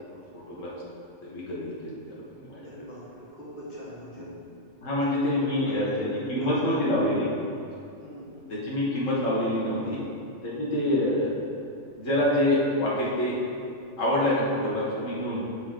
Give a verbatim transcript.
Photographs विकत घेतलेत त्याला तुम्ही अरे माझ्याकडे. बापरे! खूपच छान म्हणजे हां, म्हणजे ते मी अ, त्याची किंमत नव्हती लावलेली. हं, हं, हं. त्याची मी किंमत लावलेली नव्हती. त्यांनी ते अ, ज्याला जे वाटेल ते आवडला का फोटोग्राफ्स मी घेऊन